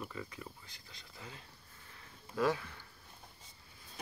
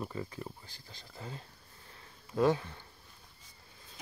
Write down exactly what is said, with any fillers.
Nu cred că e obosit așa tare. Da?